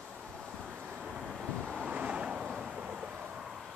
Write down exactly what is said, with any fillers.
(no speech)